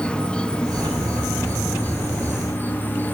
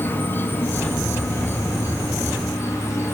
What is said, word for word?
(no speech)